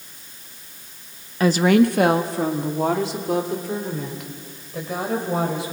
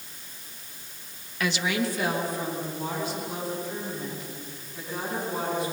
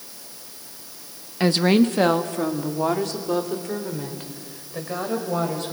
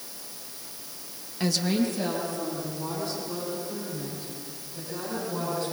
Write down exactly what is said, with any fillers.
As rain fell from the waters above the firmament, the God of waters